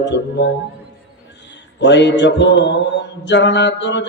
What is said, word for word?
জন্য ওই যখন জানালা দরজা